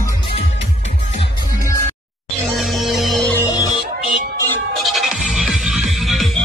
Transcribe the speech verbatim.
(no speech)